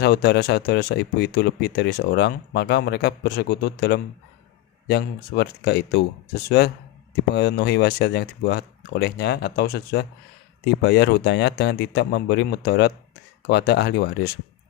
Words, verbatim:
saudara-saudara ibu itu lebih dari seorang, maka mereka bersekutu dalam yang sepertiga itu, sesudah dipenuhi wasiat yang dibuat olehnya atau sesudah dibayar hutangnya dengan tidak memberi mudarat kepada ahli waris.